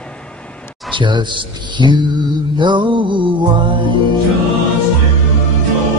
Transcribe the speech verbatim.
Just you know why.